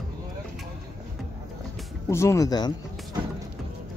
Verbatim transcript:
Uzunidan